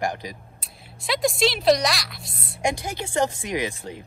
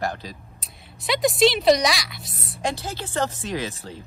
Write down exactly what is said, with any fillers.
about it. Set the scene for laughs. And take yourself seriously.